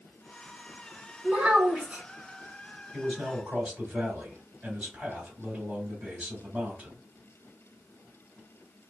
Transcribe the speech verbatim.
Mouse! He was now across the valley, and his path led along the base of the mountain.